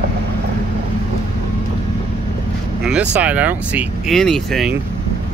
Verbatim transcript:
On this side, I don't see anything.